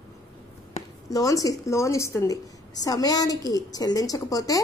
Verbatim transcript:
Loans loan ఇస్తుంది. సమయానికి చెల్లించకపోతే